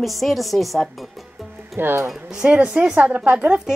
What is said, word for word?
سیر سه ساعت بود. سه سه ساعت را پا گرفتی